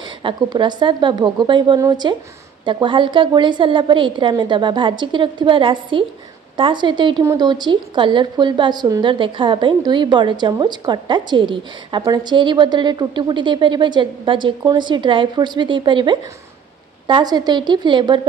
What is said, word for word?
आपको प्रसाद बा भोग पाई बनाऊचे ताको हल्का गोले सारा पर ये आम दबा भाजिकी रखा राशि ता सहित ये मुझे दूची कलरफुल बा सुंदर देखापी दुई बड़ चामच कटा चेरी आपण चेरी बदले टूटी फुटी दे पारे बा जेकोसी ड्राई फ्रुट्स भी दे पारे ता सहित ये फ्लेवर